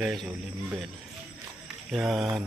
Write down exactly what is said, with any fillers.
Guys, ulimbel. Yan.